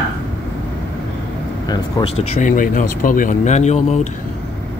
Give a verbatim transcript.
And of course the train right now is probably on manual mode.